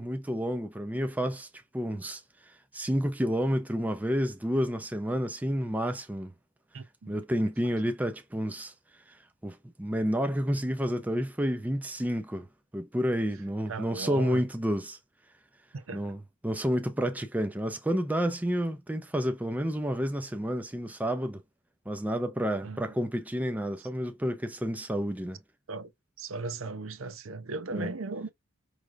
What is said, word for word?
muito longo para mim. Eu faço tipo uns cinco quilômetros uma vez, duas na semana, assim, no máximo. Meu tempinho ali tá tipo uns. O menor que eu consegui fazer até hoje foi vinte e cinco. Foi por aí. Não, Tá não sou bom. muito dos. Não, não sou muito praticante, mas quando dá, assim, eu tento fazer pelo menos uma vez na semana, assim, no sábado. Mas nada para para Uhum. competir nem nada, só mesmo por questão de saúde, né? Só, só na saúde tá certo. Eu É. também, eu